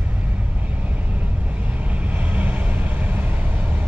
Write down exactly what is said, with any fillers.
(no speech)